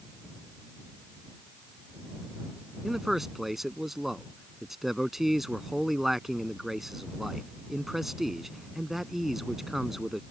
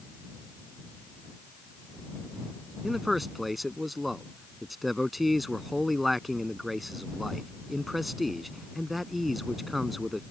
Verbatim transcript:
In the first place, it was low. Its devotees were wholly lacking in the graces of life, in prestige, and that ease which comes with a